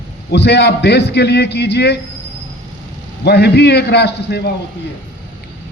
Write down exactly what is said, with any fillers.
उसे आप देश के लिए कीजिए, वह भी एक राष्ट्र सेवा होती है।